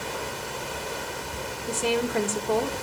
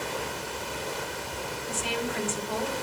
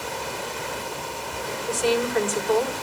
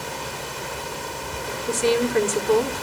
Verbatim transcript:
The same principle